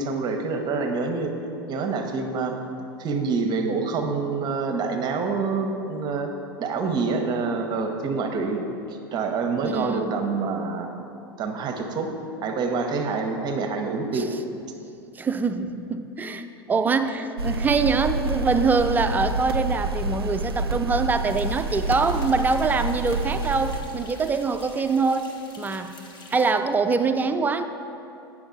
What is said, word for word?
xong rồi cái đợt đó là nhớ như nhớ là phim, ơ, phim gì về Ngộ Không, ơ, Đại Náo, ơ, đảo gì á, ờ, ờ, phim ngoại truyện. Trời ơi, mới coi được Ừm. tầm, à, tầm hai chục phút, Hải quay qua thấy Hải thấy mẹ Hải ngủ mất tiêu. Ủa, hay nhở, bình thường là ở coi trên rạp thì mọi người sẽ tập trung hơn ta, tại vì nó chỉ có mình đâu có làm gì được khác đâu, mình chỉ có thể ngồi coi phim thôi. Mà hay là cái bộ phim nó chán quá